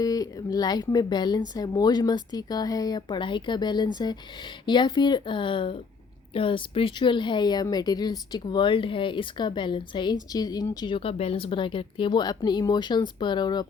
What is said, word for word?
Life में balance है, मौज मस्ती का है या पढ़ाई का बैलेंस है या फिर स्पिरिचुअल uh, है या मटेरियलिस्टिक वर्ल्ड है, इसका बैलेंस है। इन चीज़ इन चीज़ों का बैलेंस बना के रखती है। वो अपने इमोशंस पर और